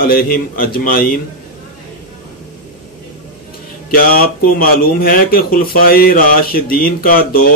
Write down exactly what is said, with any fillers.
अलैहिम अजमाइन। क्या आपको मालूम है कि खुलफाए राशिदीन का दौर